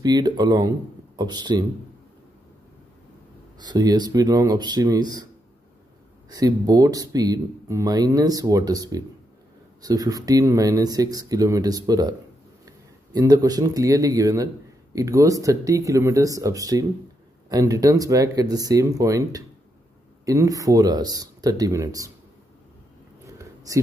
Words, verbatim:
speed along upstream. So here speed along upstream is, see, boat speed minus water speed. So fifteen minus six kilometers per hour. In the question clearly given that it goes thirty kilometers upstream and returns back at the same point in four hours, thirty minutes.